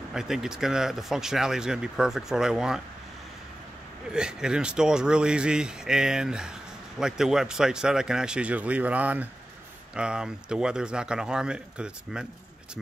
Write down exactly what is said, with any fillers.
I think it's gonna, the functionality is gonna be perfect for what I want. It installs real easy, and like the website said, I can actually just leave it on. Um, the weather is not gonna harm it because it's meant